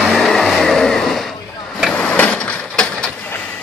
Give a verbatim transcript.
(no speech)